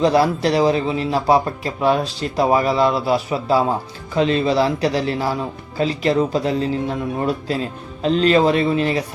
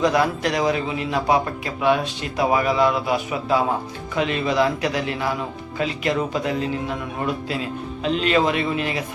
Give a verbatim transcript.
ಯುಗದ ಅಂತ್ಯದವರೆಗೂ ನಿನ್ನ ಪಾಪಕ್ಕೆ ಪ್ರಾಯಶ್ಚಿತ್ತವಾಗಲಾರದು ಅಶ್ವತ್ಥಾಮ. ಕಲಿಯುಗದ ಅಂತ್ಯದಲ್ಲಿ ನಾನು ಕಲಿಕೆಯ ರೂಪದಲ್ಲಿ ನಿನ್ನನ್ನು ನೋಡುತ್ತೇನೆ. ಅಲ್ಲಿಯವರೆಗೂ ನಿನಗೆ